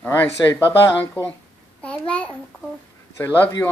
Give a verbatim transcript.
All right, say bye-bye, Uncle. Bye-bye, Uncle. Say love you,